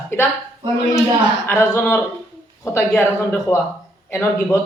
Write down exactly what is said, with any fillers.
কিতা আরেকজনের কথা গিয়ে আরেকজন দেখোয়া এনর গিবত